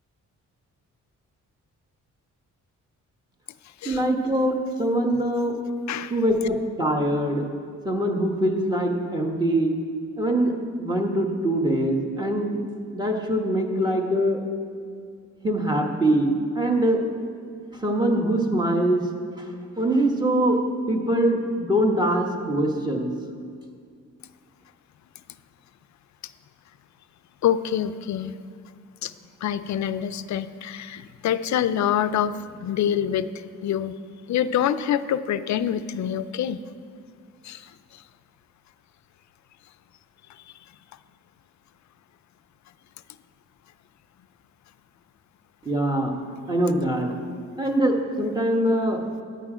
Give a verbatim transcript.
Like uh, someone uh, who wakes up tired, someone who feels like empty even one to two days, and that should make like uh, him happy, and uh, someone who smiles only so people don't ask questions. Okay, okay. I can understand. That's a lot of deal with you. You don't have to pretend with me, okay? Yeah, I know that. And uh, sometimes uh,